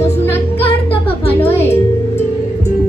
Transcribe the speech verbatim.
una carta a Papá Noel.